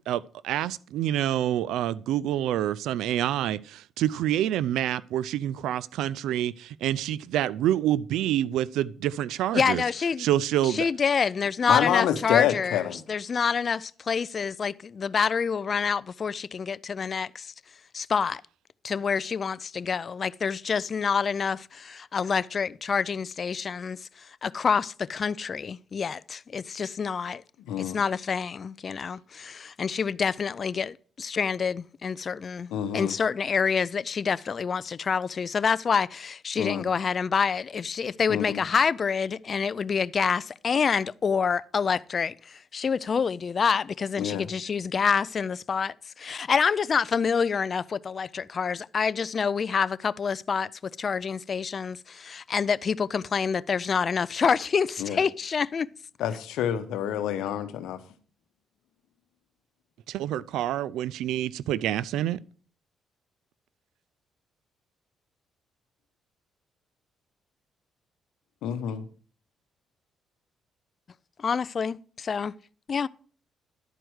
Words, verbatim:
uh, ask, you know, uh, Google or some A I to create a map where she can cross country, and she that route will be with the different chargers. Yeah, no, she she'll, she'll, she did, and there's not enough chargers. Dead, there's not enough places. Like the battery will run out before she can get to the next spot to where she wants to go. Like there's just not enough electric charging stations across the country yet. It's just not. Mm. It's not a thing, you know. And she would definitely get stranded in certain mm-hmm. in certain areas that she definitely wants to travel to. So that's why she mm. didn't go ahead and buy it. If she if they would mm. make a hybrid and it would be a gas and or electric, she would totally do that, because then yeah. she could just use gas in the spots. And I'm just not familiar enough with electric cars. I just know we have a couple of spots with charging stations, and that people complain that there's not enough charging stations. Yeah. That's true. There really aren't enough. Tilt her car when she needs to put gas in it? Mm-hmm. Honestly, so yeah.